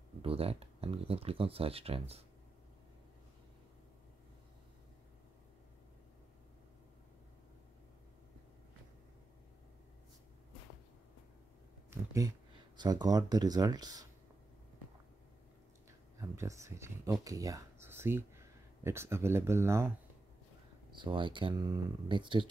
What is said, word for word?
do that, and you can click on search trends. Okay, so I got the results. I'm just searching. Okay, yeah, so see, it's available now. So I can, next is